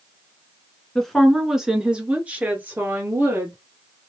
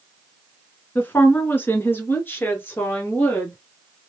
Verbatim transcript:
The farmer was in his woodshed sawing wood.